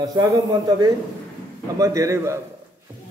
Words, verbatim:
स्वागत मन्तव्य अब धेरै